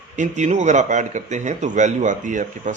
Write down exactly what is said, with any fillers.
इन तीनों को अगर आप ऐड करते हैं तो वैल्यू आती है आपके पास